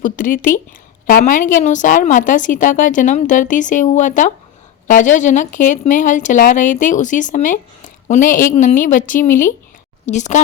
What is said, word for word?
पुत्री थी। रामायण के अनुसार माता सीता का जन्म धरती से हुआ था। राजा जनक खेत में हल चला रहे थे। उसी समय उन्हें एक नन्ही बच्ची मिली जिसका